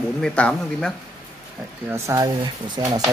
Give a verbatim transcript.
bốn mươi tám xăng ti mét. Đấy, thì là size của xe là size